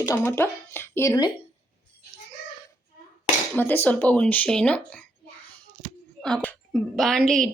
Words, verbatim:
tomato, ಈರುಳ್ಳಿ ಮತ್ತು ಸ್ವಲ್ಪ ಹುಣಸೆಹಣ್ಣು ಹಾಕಿ ಬಾಣಲಿ